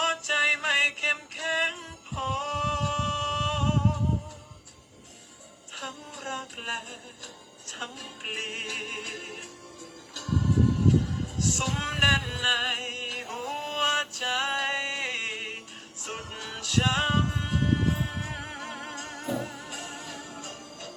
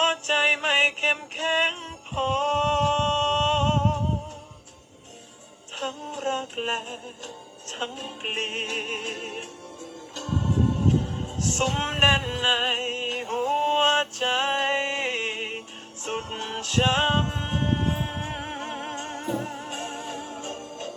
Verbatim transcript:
ใจไม่เข้มแข็งพอทั้งรักและทั้งเกลียดสุมแน่นในหัวใจสุดช้ำ